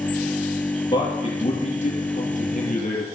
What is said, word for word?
But it would be difficult to emulate it